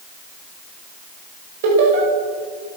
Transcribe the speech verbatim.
(no speech)